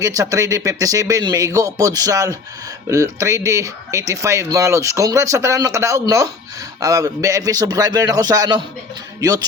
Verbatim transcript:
sa three D fifty-seven, may igo po sa three D eighty-five mga lods. Congrats sa tanan ng kadaog, no? Uh, V I P subscriber na ko sa ano, YouTube.